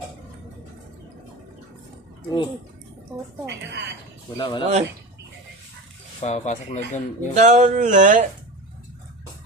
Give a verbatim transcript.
Oh. Wala, wala. Papasok na doon. Dali.